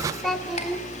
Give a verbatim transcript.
Daddy.